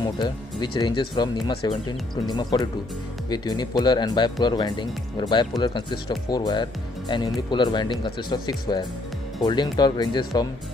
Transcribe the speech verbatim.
motor which ranges from NEMA seventeen to NEMA forty-two with unipolar and bipolar winding, where bipolar consists of four wire and unipolar winding consists of six wire. Holding torque ranges from